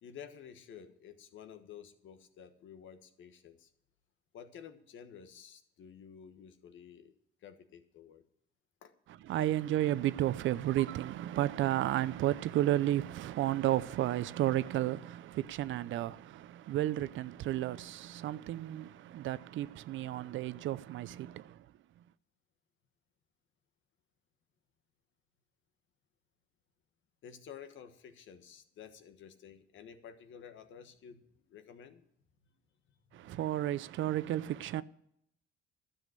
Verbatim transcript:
You definitely should. It's one of those books that rewards patience. What kind of genres do you usually gravitate toward? I enjoy a bit of everything, but uh, I'm particularly fond of uh, historical fiction and uh, well written thrillers, something that keeps me on the edge of my seat. Historical fictions, that's interesting. Any particular authors you'd recommend? For historical fiction,